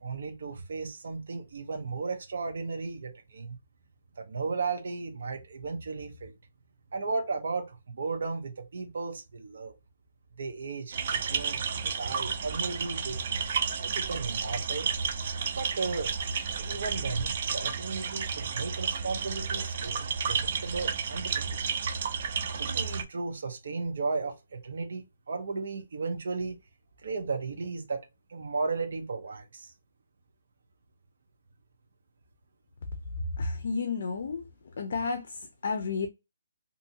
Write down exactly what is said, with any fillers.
only to face something even more extraordinary yet again. The novelty might eventually fade. And what about boredom with the peoples we love? They age, change, die, or maybe they, they become immortal. But uh, even then, the opportunity could make responsibilities predictable and repetitive. Could we true sustain joy of eternity, or would we eventually crave the release that immorality provides? You know, that's a real